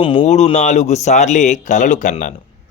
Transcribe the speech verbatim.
మూడు నాలుగు సార్లే కలలు కన్నాను.